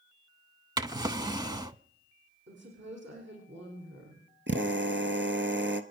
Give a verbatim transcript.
And suppose I had won her.